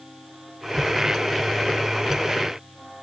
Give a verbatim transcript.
(no speech)